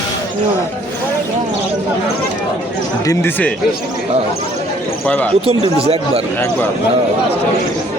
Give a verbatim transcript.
ডিম দিছে কয়বার? প্রথম ডিম দিছে একবার। একবার